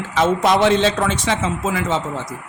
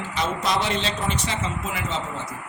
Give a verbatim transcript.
આવું power ઇલેક્ટ્રોનિક્સના component વાપરવાથી.